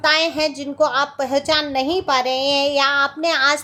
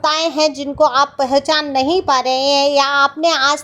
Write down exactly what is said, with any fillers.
हैं जिनको आप पहचान नहीं पा रहे हैं या आपने आज